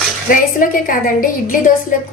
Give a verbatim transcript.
రైస్లోకే కాదండి, ఇడ్లీ దోశలకు